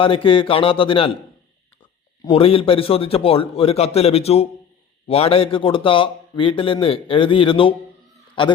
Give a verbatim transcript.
എനിക്ക് കാണാത്തതിനാൽ മുറിയിൽ പരിശോധിച്ചപ്പോൾ ഒരു കത്ത് ലഭിച്ചു. വാടകയ്ക്ക് കൊടുത്ത വീട്ടിൽ നിന്ന് എഴുതിയിരുന്നു.